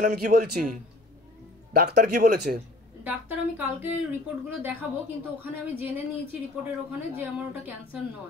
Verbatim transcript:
আমি কি বলছি, ডাক্তার কি বলেছে? ডাক্তার আমি কালকে রিপোর্টগুলো দেখাবো, কিন্তু ওখানে আমি জেনে নিয়েছি রিপোর্টের ওখানে যে আমার ওটা ক্যান্সার নয়।